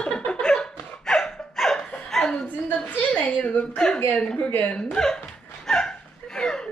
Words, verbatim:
아, 너 진짜 찐 애니다. 너 그겐 그겐